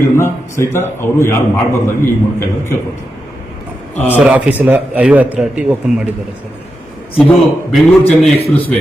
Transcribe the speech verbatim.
ಇದನ್ನ ಸಹಿತ ಅವರು ಯಾರು ಮಾಡಬಾರ್ದಾಗಿ ಈ ಮೂಲಕ ಎಲ್ಲ ಕೇಳ್ಕೊಳ್ತಾರೆ. ಸರ್ ಆಫೀಸ್ ಎಲ್ಲ ಹೈವೇ ಅಥಾರಿಟಿ ಓಪನ್ ಮಾಡಿದ್ದಾರೆ ಸರ್. ಇದು ಬೆಂಗಳೂರು ಚೆನ್ನೈ ಎಕ್ಸ್ಪ್ರೆಸ್ ವೇ